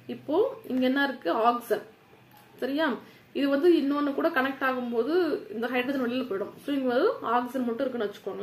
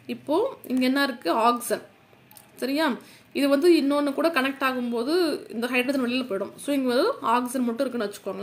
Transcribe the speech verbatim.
இப்போ இங்க என்ன இருக்கு ஆக்சிஜன் சரியா இது வந்து இன்னொன்னு கூட கனெக்ட் ஆகும்போது இந்த ஹைட்ரஜன் வெளியில போய்டும் சோ இங்க ஒரு ஆக்சிஜன் மட்டும் இருக்குன்னு வெச்சுக்கோங்க